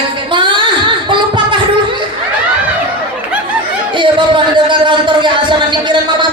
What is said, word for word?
Ma, peluk papa dulu. Iya bapak mendengar kantor ya asal pikiran mama